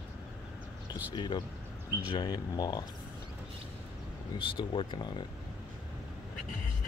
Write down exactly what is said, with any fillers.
just ate a giant moth. I'm still working on it.